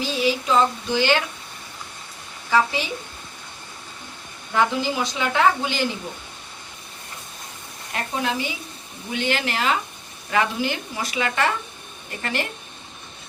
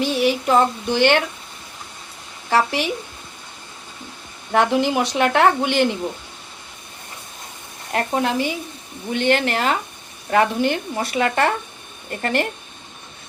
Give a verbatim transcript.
আমি এই টক দইয়ের কাপেই রাঁধুনি মশলাটা গুলিয়ে নিব। এখন আমি গুলিয়ে নেওয়া রাঁধুনির মশলাটা এখানে